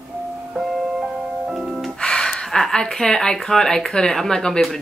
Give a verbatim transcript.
I, I can't, I can't, I couldn't. I'm not gonna be able to